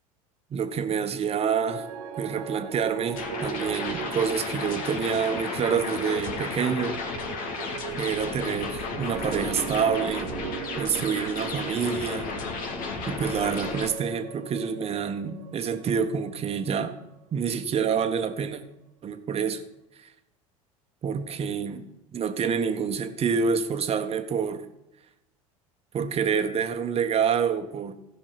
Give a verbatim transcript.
lo que me hacía pues replantearme también cosas que yo tenía muy claras desde pequeño, que era tener una pareja estable, construir una familia. Y pues la verdad con este ejemplo que ellos me dan, he sentido como que ya ni siquiera vale la pena por eso, porque no tiene ningún sentido esforzarme por, por querer dejar un legado, por